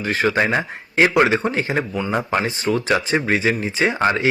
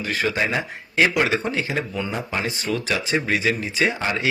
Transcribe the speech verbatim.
দৃশ্য, তাই না? এরপরে দেখুন এখানে বন্যার পানির স্রোত যাচ্ছে ব্রিজের নিচে, আর